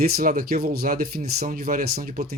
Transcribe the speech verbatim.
Desse lado aqui eu vou usar a definição de variação de potência